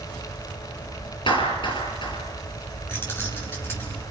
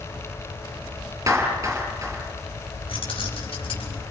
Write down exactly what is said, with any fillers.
(no speech)